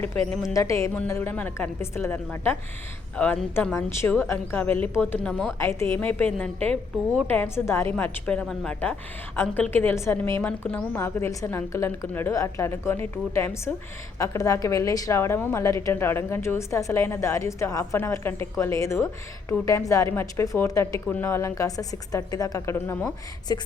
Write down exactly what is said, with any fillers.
పడిపోయింది, ముందట ఏమున్నది కూడా మనకు కనిపిస్తలేదు అనమాట, అంత మంచు. ఇంకా వెళ్ళిపోతున్నాము. అయితే ఏమైపోయిందంటే టూ టైమ్స్ దారి మర్చిపోయినాం అనమాట. అంకుల్కి తెలుసు అని మేము అనుకున్నాము, మాకు తెలుసు అని అంకుల్ అనుకున్నాడు. అట్లా అనుకొని టూ టైమ్స్ అక్కడ దాకా వెళ్ళేసి రావడము, మళ్ళీ రిటర్న్ రావడం. కానీ చూస్తే అసలైన దారి చూస్తే హాఫ్ అన్ అవర్ కంటే ఎక్కువ లేదు. టూ టైమ్స్ దారి మర్చిపోయి ఫోర్ థర్టీకి ఉన్న వాళ్ళం కాస్త సిక్స్ థర్టీ దాకా అక్కడ ఉన్నాము. సిక్స్